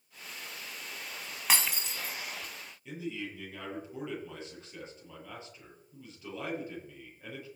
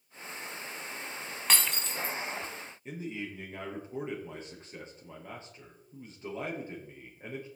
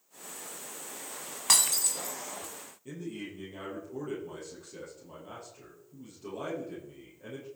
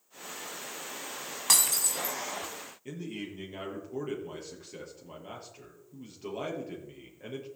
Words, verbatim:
In the evening I reported my success to my master, who was delighted in me and